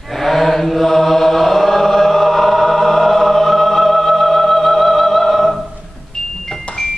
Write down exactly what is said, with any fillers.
and love.